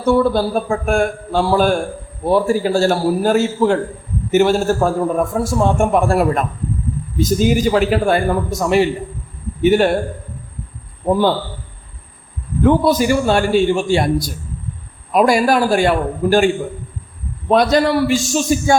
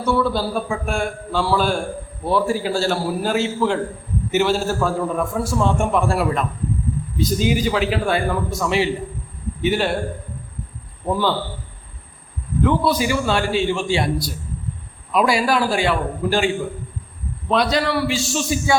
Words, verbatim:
ോട് ബന്ധപ്പെട്ട് നമ്മൾ ഓർത്തിരിക്കേണ്ട ചില മുന്നറിയിപ്പുകൾ തിരുവചനത്തിൽ പറഞ്ഞുകൊണ്ട് റെഫറൻസ് മാത്രം പറഞ്ഞങ്ങ് വിടാം. വിശദീകരിച്ച് പഠിക്കേണ്ടതായിരുന്നു, നമുക്ക് സമയമില്ല. ഇതിൽ ഒന്ന് ലൂക്കോസ് ഇരുപത്തിനാലിൻ്റെ ഇരുപത്തി അഞ്ച് അവിടെ എന്താണെന്നറിയാവോ മുന്നറിയിപ്പ്? വചനം വിശ്വസിക്കാൻ